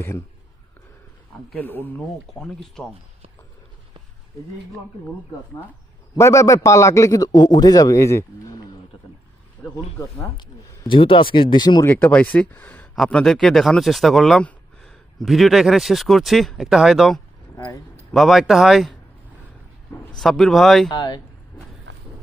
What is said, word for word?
দেখেন আঙ্কেল ওর নখ অনেক স্ট্রং। এই যে এগুলো আঙ্কেল হলুদ গাছ না ভাই ভাই ভাই পা লাগলে কি উঠে যাবে? এই যে না না এটাতে না, এটা হলুদ গাছ না। যেহেতু আজকে দেশি মুরগি একটা পাইছি আপনাদেরকে দেখানোর চেষ্টা করলাম। ভিডিওটা এখানে শেষ করছি। একটা হাই দাও। হাই বাবা, একটা হাই। সাব্বির ভাই হাই।